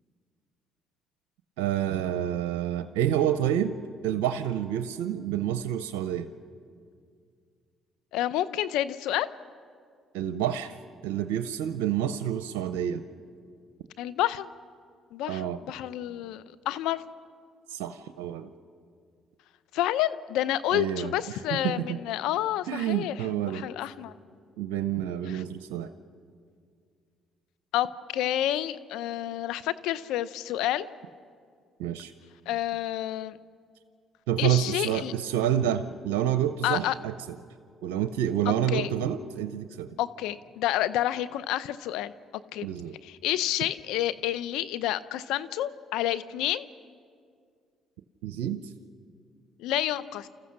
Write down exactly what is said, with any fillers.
آه ايه هو طيب البحر اللي بيفصل بين مصر والسعودية؟ آه، ممكن تعيد السؤال؟ البحر اللي بيفصل بين مصر والسعودية. البحر بحر اه، بحر الأحمر. صح هو ده. فعلا ده أنا قلت شو ايوه بس آه، من آه صحيح هو البحر ده، الأحمر. بين بين مصر والسعودية. أوكي، آه، راح أفكر في في سؤال. ماشي. آه، طب إيش خلاص، الشيء السؤال ال... السؤال ده لو انا جاوبته آه آه صح اكسب، ولو انت ولو انا جاوبته أوكي غلط انت تكسبي. أوكي، ده ده راح يكون آخر سؤال. أوكي. بالظبط. إيش الشيء آه، اللي إذا قسمته على اثنين يزيد. لا ينقص؟